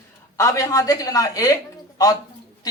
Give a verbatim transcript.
अब यहाँ देख लेना एक और